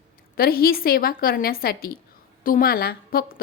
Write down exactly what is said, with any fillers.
तर ही सेवा करण्यासाठी तुम्हाला फक्त